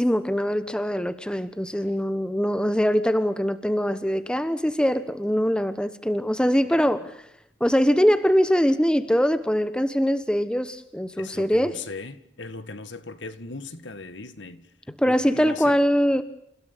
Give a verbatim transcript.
que no veo el Chavo del Ocho, entonces no, no, o sea, ahorita como que no tengo así de que, ah, sí es cierto. No, la verdad es que no. O sea, sí, pero, o sea, y sí tenía permiso de Disney y todo de poner canciones de ellos en su Es lo que no serie, sé, es lo que no sé porque es música de Disney. pero así Y tal no sé. cual.